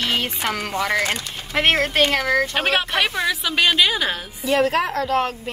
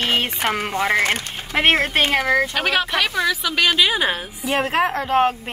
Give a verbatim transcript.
some water, and my favorite thing ever. And we got Piper some bandanas. Yeah, we got our dog